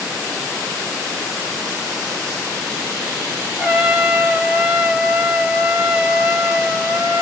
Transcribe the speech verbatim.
(no speech)